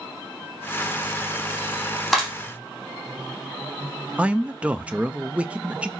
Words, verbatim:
I'm the daughter of a wicked magician.